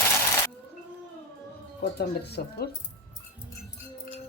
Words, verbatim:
ಕೊತ್ತಂಬರಿ ಸೊಪ್ಪು,